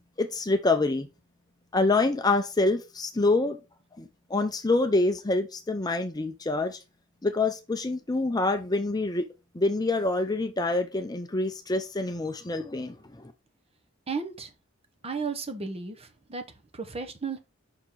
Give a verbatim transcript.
It's recovery. Allowing ourselves slow on slow days helps the mind recharge because pushing too hard when we re- when we are already tired can increase stress and emotional pain. And I also believe that professional